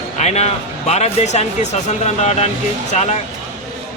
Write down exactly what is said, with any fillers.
ఆయన భారతదేశానికి స్వతంత్రం రావడానికి చాలా